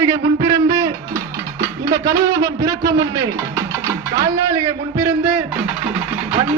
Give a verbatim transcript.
முன்பிருந்து இந்த கலியுகம் பிறக்கும் முன்னே கால்நாளிகை முன்பிருந்து